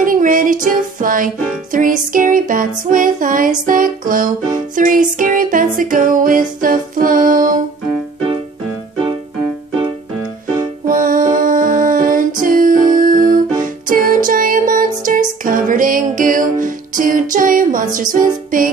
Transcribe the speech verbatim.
getting ready to fly. Three scary bats with eyes that glow. Three scary bats that go with the flow. One, two, two giant monsters covered in goo. Two giant monsters with big